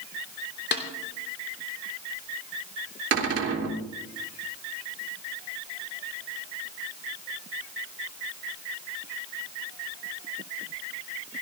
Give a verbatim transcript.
(no speech)